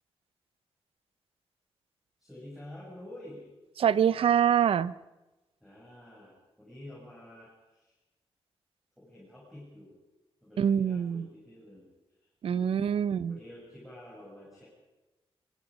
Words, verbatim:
สวัสดีครับคุณอุ้ยสวัสดีค่ะอ่าวันนี้เรามาผมเห็นท็อปิกอยู่มันเป็นอืเรื่องที่น่าคุยนิมดนึงเลยอืวันนี้มเราคิดว่าเรามาแชร์